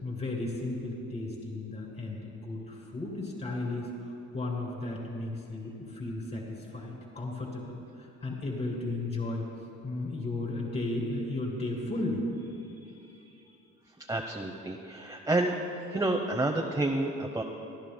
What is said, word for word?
very simple tasting the and good food style is one of that makes you feel satisfied, comfortable, and able to enjoy mm, your day your day fully. Absolutely. And you know, another thing about